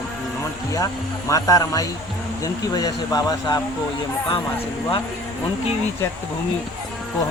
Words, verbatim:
नमन किया। माता रमाई जिनकी वजह से बाबा साहब को ये मुकाम हासिल हुआ, उनकी भी चैत्य भूमि को